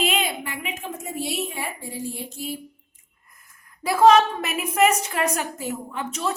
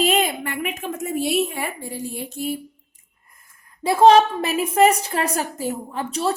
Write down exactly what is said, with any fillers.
ये मैग्नेट का मतलब यही है मेरे लिए कि देखो आप मैनिफेस्ट कर सकते हो। अब जो